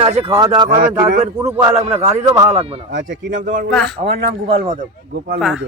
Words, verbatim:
আছে, খাওয়া দাওয়া করবেন, থাকবেন, কোনো পয়সা লাগবে না, গাড়িরও ভাড়া লাগবে না। আচ্ছা, কি নাম তোমার? আমার নাম গোপাল মাধব। গোপাল মাধব।